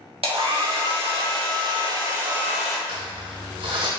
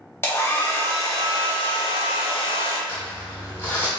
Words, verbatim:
(no speech)